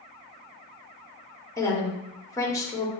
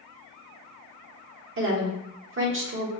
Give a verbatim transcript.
eleven. French tour